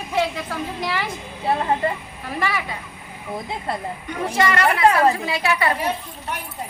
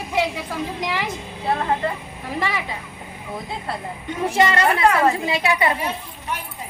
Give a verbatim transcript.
हे समजून नाही चल हट हम ना हटा हो देखला मुचारा ना समझ नहीं क्या करबो